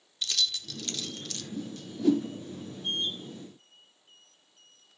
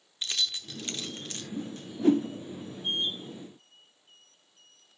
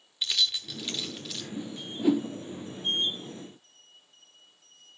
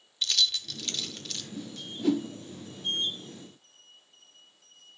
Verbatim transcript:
(no speech)